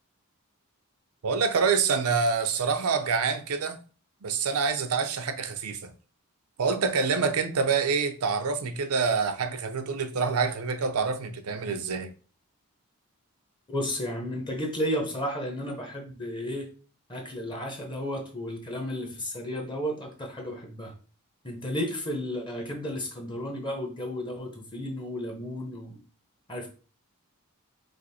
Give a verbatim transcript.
بقول لك يا ريس، انا الصراحه جعان كده. بس انا عايز اتعشى حاجه خفيفه. فقلت اكلمك انت بقى ايه تعرفني كده حاجه خفيفه، تقول لي اقتراح لحاجه خفيفه كده وتعرفني بتتعمل ازاي. بص يا عم، انت جيت ليا بصراحة لان انا بحب ايه اكل العشاء دوت والكلام اللي في السريع دوت اكتر حاجة بحبها. انت ليك في الكبدة الاسكندراني بقى والجو دوت وفينو وليمون وعارف.